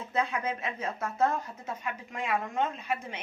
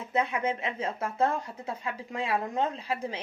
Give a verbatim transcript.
ده حبايب قلبي قطعتها وحطيتها في حبه ميه على النار لحد ما